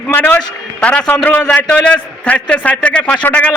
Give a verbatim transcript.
মানুষ তারা চন্দ্রগঞ্জ যাইতে হলে সাইড থেকে পাঁচশো টাকা